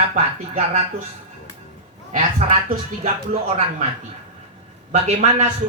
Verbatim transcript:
apa? tiga ratus, eh, seratus tiga puluh orang mati. Bagaimana